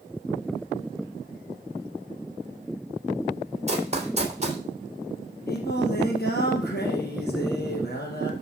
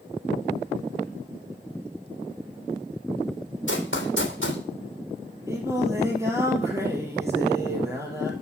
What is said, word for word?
People think I'm crazy when I